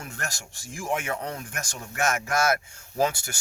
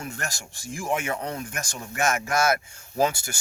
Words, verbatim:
Vessels. You are your own vessel of God. God wants to